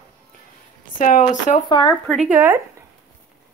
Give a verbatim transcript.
So, so far pretty good.